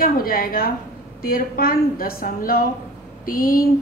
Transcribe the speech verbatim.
हो जाएगा तिरपन दशमलव तीन